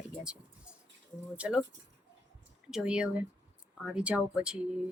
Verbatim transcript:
થઈ ગયા છે. તો ચલો જોઈએ હવે આવી જાઓ પછી